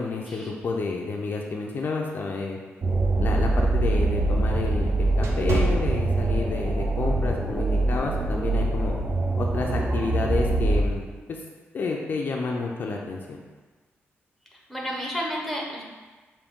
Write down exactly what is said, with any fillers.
con ese grupo de de amigas que mencionabas, eh, la la parte de de tomar el el café, de salir de de compras, como indicabas, o también hay como otras actividades que, pues, te te llaman mucho la atención. Bueno, a mí realmente